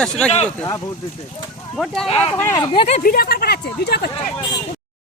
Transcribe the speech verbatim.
vote দিতে vote video call করাচ্ছে video করছে ভিডিও করছে